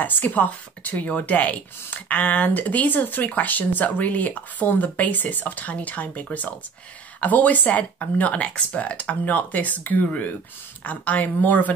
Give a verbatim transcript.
skip off to your day. And these are the three questions that really form the basis of Tiny Time Big Results. I've always said I'm not an expert. I'm not this guru. Um, I'm more of an